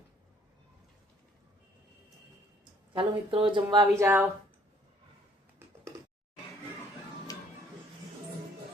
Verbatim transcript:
ચાલો મિત્રો જમવા આવી જાઓ.